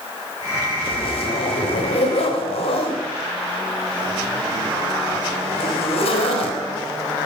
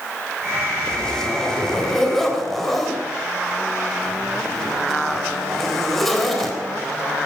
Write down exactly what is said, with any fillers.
(no speech)